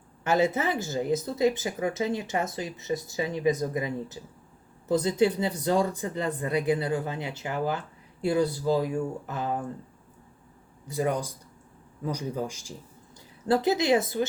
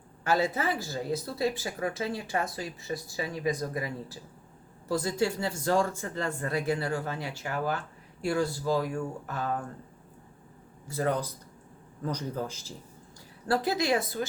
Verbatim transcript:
Ale także jest tutaj przekroczenie czasu i przestrzeni bez ograniczeń. Pozytywne wzorce dla zregenerowania ciała i rozwoju, a, wzrost możliwości. No kiedy ja słyszę